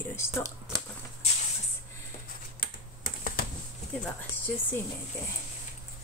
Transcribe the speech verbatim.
印とでは、周水面で